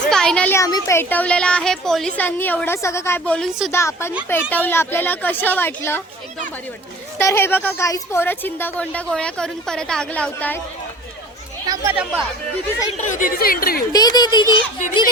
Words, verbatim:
Finally आम्ही पेटवलेला आहे. पोलिसांनी एवढं सगळं काय बोलून सुद्धा आपण पेटवलं. आपल्याला कसं वाटलं? एकदम भारी वाटलं. तर हे बघा काहीच पोरं चिंदाकोंडा गोळ्या करून परत आग लावतायत. थांबा थांबा दीदीचा इंटरव्ह्यू दीदीचा इंटरव्ह्यू दीदी दीदी दीदी